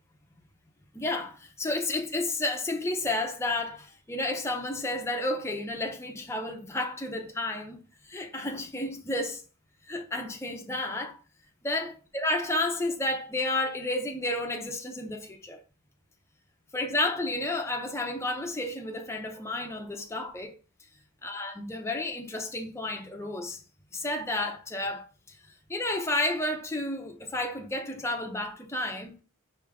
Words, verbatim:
Yeah, so it's it's, it's uh, simply says that, you know, if someone says that, okay, you know, let me travel back to the time and change this and change that, then there are chances that they are erasing their own existence in the future. For example, you know, I was having conversation with a friend of mine on this topic, and a very interesting point arose. He said that, uh, you know, if I were to, if I could get to travel back to time,